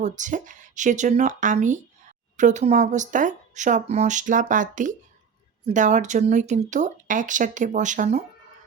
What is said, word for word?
হচ্ছে, সেজন্য আমি প্রথম অবস্থায় সব মশলাপাতি দেওয়ার জন্যই কিন্তু একসাথে বসানো